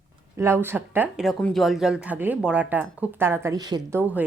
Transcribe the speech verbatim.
লাউ শাকটা এরকম জল জল থাকলে বড়াটা খুব তাড়াতাড়ি সেদ্ধও হয়ে